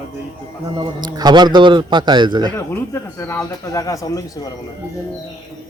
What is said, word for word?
খাবার দাবারের পাকা এই জায়গা হলুদ দেখাচ্ছে না, আলাদা একটা জায়গা আছে, অন্য কিছু করে মনে হয়।